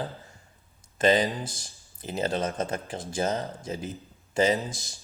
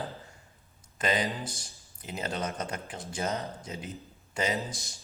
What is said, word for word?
tense ini adalah kata kerja, jadi tense